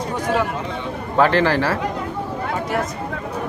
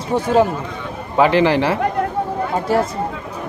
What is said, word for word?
Party নাই না? Party আছে।